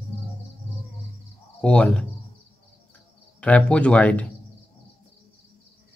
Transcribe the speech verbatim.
oval, trapezoid,